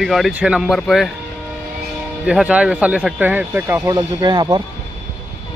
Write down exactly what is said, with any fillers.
गाड़ी छः नंबर पे जैसा चाहे वैसा ले सकते हैं। इतने काफड़ डल चुके हैं यहाँ पर।